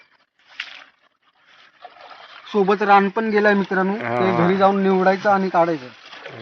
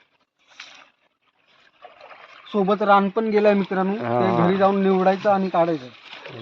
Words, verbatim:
सोबत रान पण गेलाय मित्रांनो, ते घरी जाऊन निवडायचं आणि काढायचं.